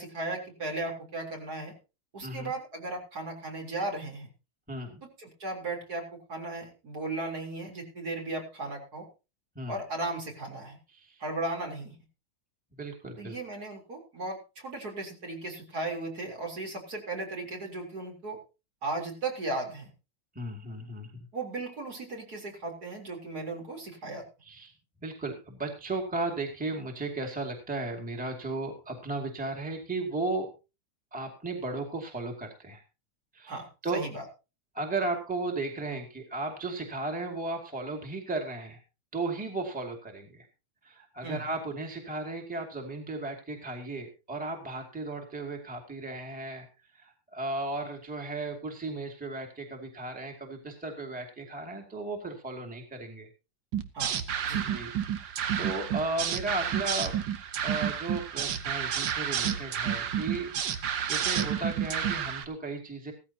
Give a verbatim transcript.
सिखाया कि पहले आपको क्या करना है, हुँ, उसके हुँ, बाद अगर आप खाना खाने जा रहे हैं, हुँ, तो चुपचाप बैठ के आपको खाना है, बोलना नहीं है, जितनी देर भी आप खाना खाओ हुँ। और आराम से खाना है, हड़बड़ाना नहीं है। बिल्कुल, तो ये बिल्कुल। मैंने उनको बहुत छोटे-छोटे से तरीके सिखाए हुए थे और ये सबसे पहले तरीके थे जो कि उनको आज तक याद हैं। हुँ, हुँ, हुँ, हुँ। वो बिल्कुल उसी तरीके से खाते हैं जो कि मैंने उनको सिखाया था। बिल्कुल, बच्चों का देखिए मुझे कैसा लगता है, मेरा जो अपना विचार है कि वो अपने बड़ों को फ़ॉलो करते हैं। हाँ, तो सही बात। अगर आपको वो देख रहे हैं कि आप जो सिखा रहे हैं वो आप फ़ॉलो भी कर रहे हैं, तो ही वो फ़ॉलो करेंगे। हुँ, अगर आप उन्हें सिखा रहे हैं कि आप ज़मीन पे बैठ के खाइए और आप भागते-दौड़ते हुए खा पी रहे हैं अ, और जो है कुर्सी मेज़ पे बैठ के कभी खा रहे हैं, कभी बिस्तर पे बैठ के खा रहे हैं, तो वो फिर फ़ॉलो नहीं करेंगे। हाँ, जी। जी, तो अ, मेरा अगला अ, जो प्रश्न है इसी से रिलेटेड है कि जैसे होता क्या है कि हम तो कई चीज़ें